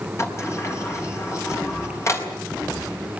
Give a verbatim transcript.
(no speech)